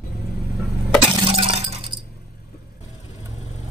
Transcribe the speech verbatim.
(no speech)